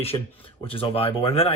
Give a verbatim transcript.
which is all valuable. And then I